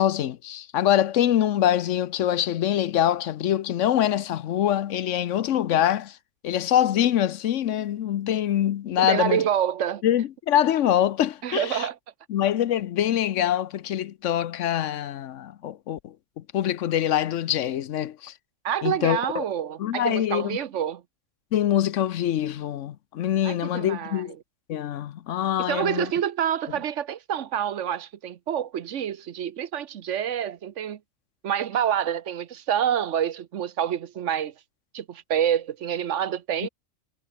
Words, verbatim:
sozinho. Agora, tem um barzinho que eu achei bem legal, que abriu, que não é nessa rua, ele é em outro lugar, ele é sozinho, assim, né? Não tem Não tem nada nada em muito... volta. Não tem nada em volta. Mas ele é bem legal, porque ele toca... O, o, o público dele lá é do jazz, né? Ah, que Então, legal! Aí tem música ao ai, vivo? tem música ao vivo. Ai, Menina, que uma demais. delícia. Isso é Ai, uma coisa que eu sinto falta, sabia que até em São Paulo eu acho que tem pouco disso, de principalmente jazz, assim, tem mais balada, né? Tem muito samba, isso, música ao vivo, assim, mais tipo festa, assim, animada, tem.